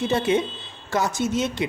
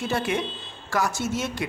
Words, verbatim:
কাঁচিটাকে কাঁচি দিয়ে কেটে